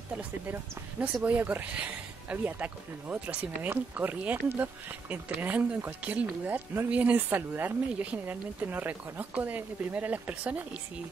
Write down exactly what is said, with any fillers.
Hasta los senderos no se podía correr, había tacos. Los otros, si me ven corriendo, entrenando en cualquier lugar, no olviden en saludarme. Yo generalmente no reconozco de primera a las personas y si